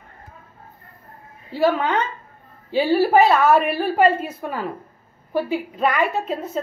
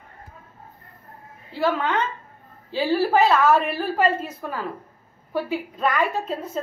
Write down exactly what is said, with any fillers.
ఇవమ్మా ఎల్లుల్లిపాయలు ఆరు ఎల్లుల్లిపాయలు తీసుకున్నాను. కొద్ది రాయితో కింద